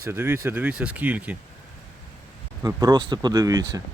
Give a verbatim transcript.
Дивіться, дивіться скільки. Ви просто подивіться.